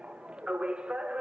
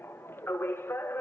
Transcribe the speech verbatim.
Await further